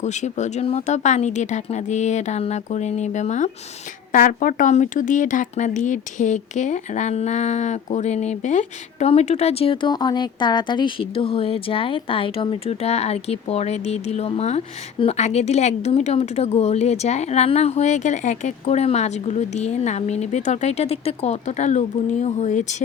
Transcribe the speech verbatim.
কষিয়ে প্রয়োজন মতো পানি দিয়ে ঢাকনা দিয়ে রান্না করে নেবে মা। তারপর টমেটো দিয়ে ঢাকনা দিয়ে ঢেকে রান্না করে নেবে। টমেটোটা যেহেতু অনেক তাড়াতাড়ি সিদ্ধ হয়ে যায় তাই টমেটোটা আর কি পরে দিয়ে দিল মা। আগে দিলে একদমই টমেটোটা গলে যায়। রান্না হয়ে গেলে এক এক করে মাছগুলো দিয়ে নামিয়ে নেবে। তরকারিটা দেখতে কতটা লোভনীয় হয়েছে।